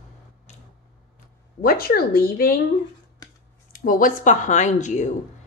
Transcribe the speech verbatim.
what you're leaving, well, what's behind you